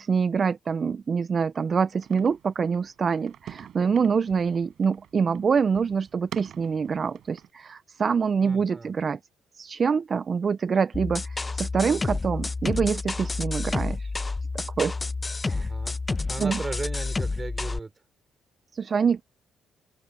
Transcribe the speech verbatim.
с ней играть там, не знаю, там двадцать минут, пока не устанет, но ему нужно, или ну, им обоим нужно, чтобы ты с ними играл. То есть сам он не будет Мгм. играть с чем-то, он будет играть либо со вторым котом, либо если ты с ним играешь. Такой. А на М. отражение они как реагируют? Слушай, они